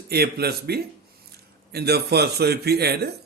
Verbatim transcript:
a plus b in the first. So if we add